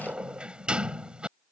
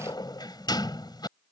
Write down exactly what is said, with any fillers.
(no speech)